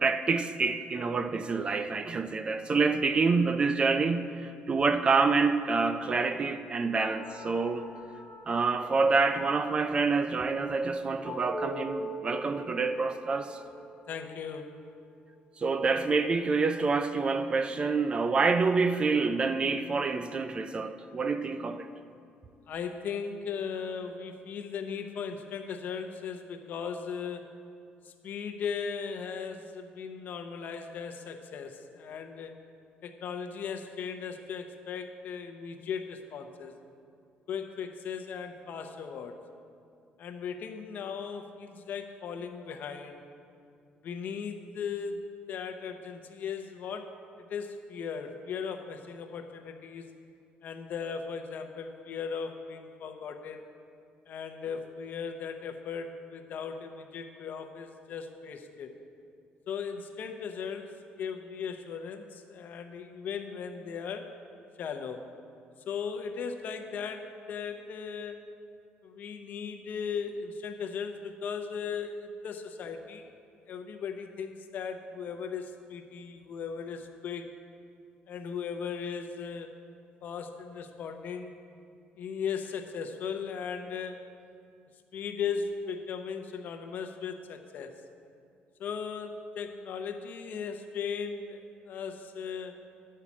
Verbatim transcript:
practice it in our busy life, I can say that. So let's begin with this journey toward calm and uh, clarity and balance. So uh, for that, one of my friend has joined us. I just want to welcome him. Welcome to today's broadcast. Thank you. So that's made me curious to ask you one question. Uh, why do we feel the need for instant result? What do you think of it? I think uh, we feel the need for instant results is because uh, speed uh, has been normalized as success, and uh, technology has trained us to expect uh, immediate responses, quick fixes, and fast rewards. And waiting now feels like falling behind. Beneath uh, that urgency is what it is fear fear of missing opportunities, and uh, for example, fear of being forgotten, and uh, fear that effort without immediate payoff is just wasted. So, instant results give reassurance, and even when they are shallow. So, it is like that that. Uh, we need uh, instant results because uh, in the society everybody thinks that whoever is speedy, whoever is quick, and whoever is uh, fast in responding, he is successful, and uh, speed is becoming synonymous with success. So technology has trained us. Uh,